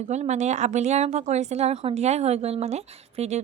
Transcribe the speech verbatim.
গ'ল মানে আবেলি আৰম্ভ কৰিছিলোঁ আৰু সন্ধিয়াই হৈ গ'ল মানে ভিডিঅ'